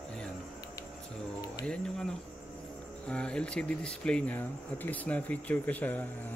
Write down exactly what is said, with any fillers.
Ayan. So, ayan yung ano, uh, L C D display niya. At least na feature ka siya. Uh,